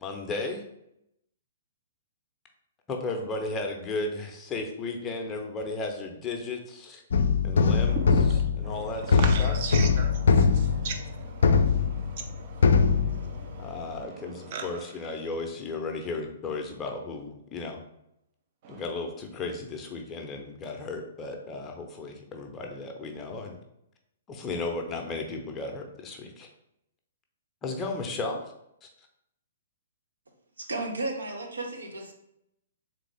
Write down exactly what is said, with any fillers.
Monday. Hope everybody had a good, safe weekend. Everybody has their digits and limbs and all that stuff. Because, uh, of course, you know, you always, you're already hearing stories about who, you know, we got a little too crazy this weekend and got hurt. But uh, hopefully everybody that we know, and hopefully, you know, not many people got hurt this week. How's it going, Michelle? It's going good. My electricity just